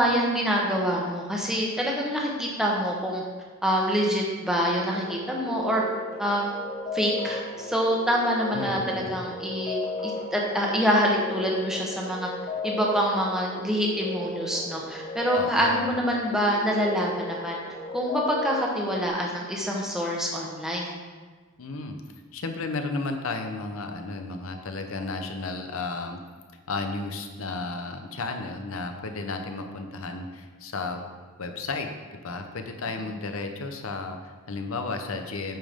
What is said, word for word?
yung ginagawa mo kasi talagang nakikita mo kung, um, legit ba yung nakikita mo or, um, fake. So, tama naman na Mm. talagang i it at, ah, ihahalik-tulad mo siya sa mga iba pang mga lehitimo news 'no. Pero paano mo naman ba nalalaman naman kung mapagkakatiwalaan ang isang source online? Hmm, siyempre meron naman tayong mga ano, eh, mga talaga national, um, ah, news na channel na pwede nating mapuntahan sa website, 'di ba? Puwede tayong magdiretso sa halimbawa sa G